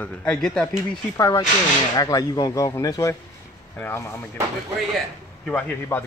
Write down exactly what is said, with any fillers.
Okay. Hey, get that P V C pipe right there and then act like you gonna go from this way. And I'm, I'm gonna get it. Where you at? He right here. He about to